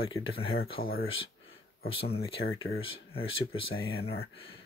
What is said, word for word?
like your different hair colors of some of the characters, or Super Saiyan, or